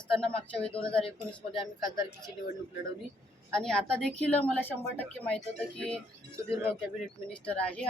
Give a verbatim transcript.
असताना मागच्या वेळी दोन हजार एकोणीसमध्ये आम्ही खासदारकीची निवडणूक लढवली आणि आता देखील मला शंभर टक्के माहीत होतं की सुधीर भाऊ कॅबिनेट मिनिस्टर आहे.